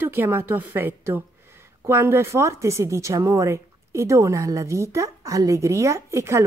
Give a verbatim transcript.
affetto chiamato affetto. Quando è forte si dice amore e dona alla vita allegria e calore.